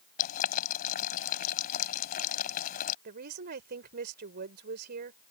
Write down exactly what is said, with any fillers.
The reason I think Mister Woods was here